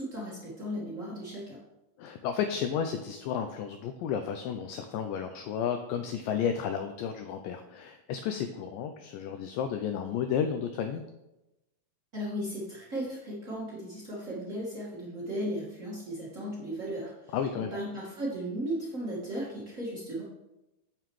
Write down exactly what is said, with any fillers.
tout en respectant la mémoire de chacun. Bah, en fait, chez moi, cette histoire influence beaucoup la façon dont certains voient leur choix, comme s'il fallait être à la hauteur du grand-père. Est-ce que c'est courant que ce genre d'histoire devienne un modèle dans d'autres familles? Alors oui, c'est très fréquent que des histoires familiales servent de modèle et influencent les attentes ou les valeurs. Ah oui, quand On même. parle parfois de mythes fondateurs qui créent justement